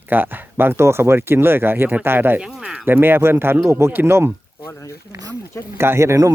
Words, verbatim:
กะบางตัวเขาบ่ได้กินเลยกะเฮ็ดให้ตายได้และแม่เพิ่นทันลูกบ่กินนมกะเฮ็ดให้นม